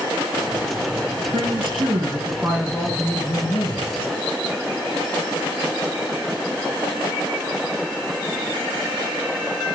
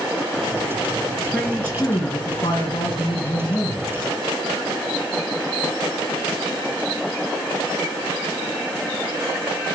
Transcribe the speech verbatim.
Page two, the final alternate has been made.